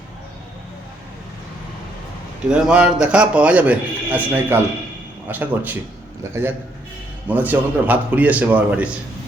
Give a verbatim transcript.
ট্রেনের ভাড়া দেখা পাওয়া যাবে, আজ নাই কাল আশা করছি, দেখা যাক। মনে হচ্ছে ওখানকার ভাত ফুরিয়েছে বাবার বাড়ির।